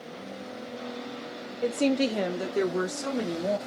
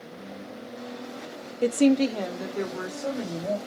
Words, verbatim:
It seemed to him that there were so many more.